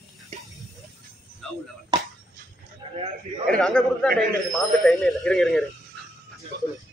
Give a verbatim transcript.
எனக்கு அங்க கொடுத்தா டைம் இருக்கு, மாச டைமே இல்லை. இருங்க இருங்க இருங்க